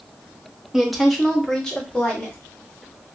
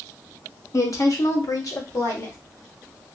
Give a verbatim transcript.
An intentional breach of politeness.